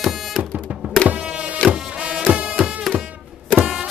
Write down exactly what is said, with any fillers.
(no speech)